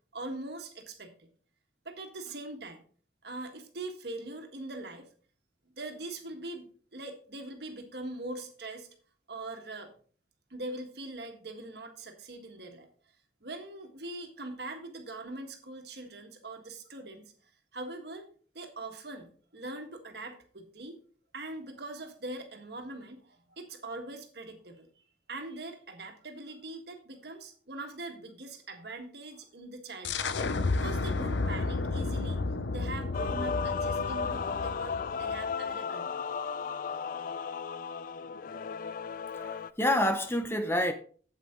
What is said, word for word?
almost expected. But at the same time, uh, if they failure in the life, the, this will be like they will be become more stressed, or uh, they will feel like they will not succeed in their life. When we compare with the government school children or the students, however, they often learn to adapt quickly, and because of their environment, it's always predictable, and their adaptability that becomes one of their biggest advantage in the childhood, because they don't panic easily. They have grown up adjusting to whatever they have available. Yeah, absolutely right.